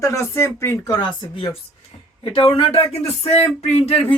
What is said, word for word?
Same print করা আছে viewers. এটা ওড়নাটা কিন্তু সেম প্রিন্টের